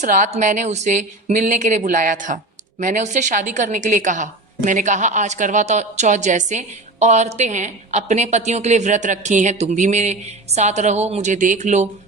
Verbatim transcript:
रात मैंने उसे मिलने के लिए बुलाया था। मैंने उससे शादी करने के लिए कहा। मैंने कहा आज करवा चौथ जैसे औरतें हैं अपने पतियों के लिए व्रत रखी हैं, तुम भी मेरे साथ रहो, मुझे देख लो,